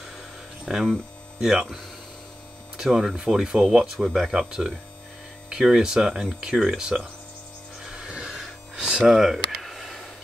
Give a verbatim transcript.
Um, yeah, two hundred forty-four watts we're back up to. Curiouser and curiouser. So